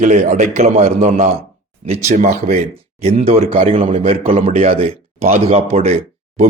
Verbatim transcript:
கீழே அடைக்கலமா இருந்தோம்னா நிச்சயமாகவே எந்த ஒரு காரியங்களும் நம்மளை மேற்கொள்ள முடியாது. பாதுகாப்போடு